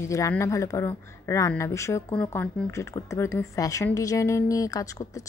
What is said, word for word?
যদি রান্না ভালো পারো, রান্না বিষয়ক কোনো কন্টেন্ট ক্রিয়েট করতে পারো, তুমি ফ্যাশন ডিজাইনের নিয়ে কাজ করতে